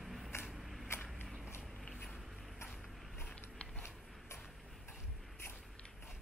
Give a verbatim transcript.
(no speech)